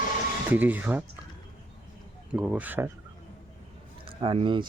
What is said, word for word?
তিরিশ ভাগ গোবর সার আর নিয়েছি